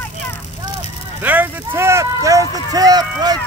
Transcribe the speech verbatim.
There's the tip. There's the tip. Right